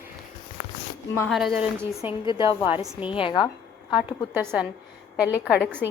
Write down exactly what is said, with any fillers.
ਮਹਾਰਾਜਾ ਰਣਜੀਤ ਸਿੰਘ ਦਾ ਵਾਰਿਸ ਨਹੀਂ ਹੈਗਾ। ਅੱਠ ਪੁੱਤਰ ਸਨ। ਪਹਿਲੇ ਖੜਕ ਸਿੰਘ